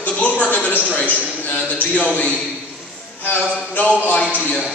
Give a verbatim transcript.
The Bloomberg administration and the D O E have no idea